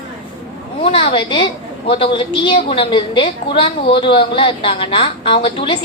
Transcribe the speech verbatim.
மூணாவது, ஒருத்தவங்களுக்கு தீய குணம் இருந்து குரான் ஓதுவாங்களா இருந்தாங்கன்னா அவங்க துளசி